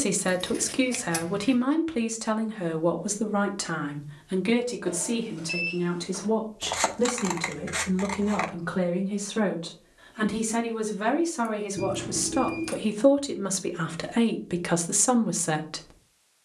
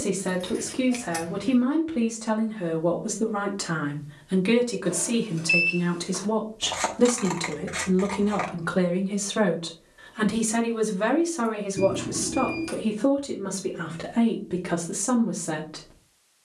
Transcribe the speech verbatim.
He said to excuse her, would he mind please telling her what was the right time, and Gertie could see him taking out his watch, listening to it and looking up and clearing his throat. And he said he was very sorry his watch was stopped, but he thought it must be after eight because the sun was set.